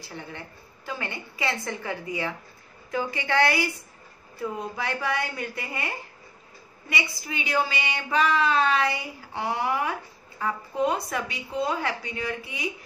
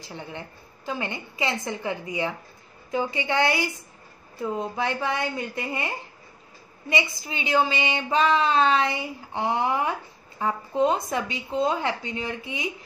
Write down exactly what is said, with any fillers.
अच्छा लग रहा है, तो मैंने कैंसिल कर दिया। तो ओके गाइस, तो बाय बाय, मिलते हैं नेक्स्ट वीडियो में, बाय। और आपको सभी को हैप्पी न्यू ईयर की